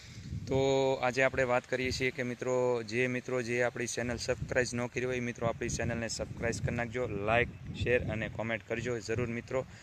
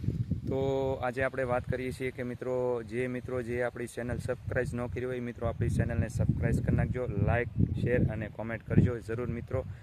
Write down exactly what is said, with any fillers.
તો આજે આપણે વાત કરીએ છીએ કે મિત્રો જે મિત્રો જે આપણી ચેનલ સબસ્ક્રાઈબ ન કરી હોય મિત્રો આપણી ચેનલને સબસ્ક્રાઈબ કરી નાખજો, લાઇક શેર અને કોમેન્ટ કરજો જરૂર મિત્રો,